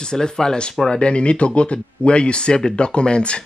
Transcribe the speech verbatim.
to select File Explorer, then you need to go to where you save the document.